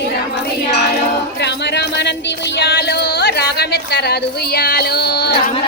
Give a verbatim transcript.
రామ రామ నంది ఉయ్యాలో రాగమెత్త రాదు ఉయ్యాలో